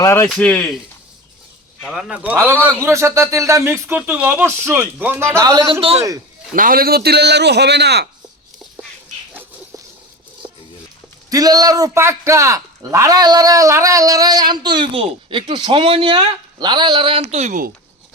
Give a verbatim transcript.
colour আইছে colour না ভালো করে গুঁড়োর সাথে তেলটা মিক্স করতে হবে অবশ্যই না হলে কিন্তু না হলে কিন্তু তিলের লাড়ু হবে না তিলের লাড়ুর পাকটা লাড়ায় লাড়ায় লাড়ায় লাড়ায় আনতে হইব একটু সময় নিয়ে লাড়ায় লাড়ায় আনতে হইব